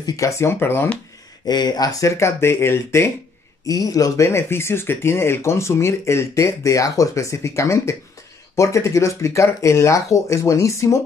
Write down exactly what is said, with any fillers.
certificación, perdón, eh, acerca del té y los beneficios que tiene el consumir el té de ajo específicamente. Porque te quiero explicar, el ajo es buenísimo